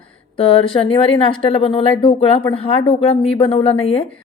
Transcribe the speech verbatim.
तर शनिवारी नाश्त्याला बनवला आहे ढोकळा, पण हा ढोकळा मी बनवला नाही आहे,